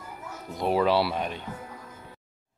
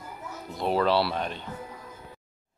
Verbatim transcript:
Lord Almighty.